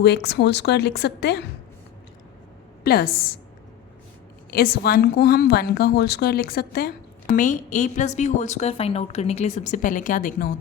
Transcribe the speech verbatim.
To x whole square लिख सकते हैं, प्लस इस वन को हम वन का होल स्क्वायर लिख सकते हैं। हमें ए plus B whole square find out करने के लिए सबसे पहले क्या देखना होता है,